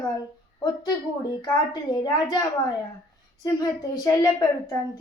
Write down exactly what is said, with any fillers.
ഒത്തുകൂടി കാട്ടിലെ രാജാവായ സിംഹത്തെ ശല്യപ്പെടുത്താൻ